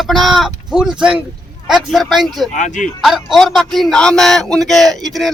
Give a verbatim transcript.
अपना फूल सिंह एक्स सरपंच हाँ जी और और बाकी नाम है उनके इतने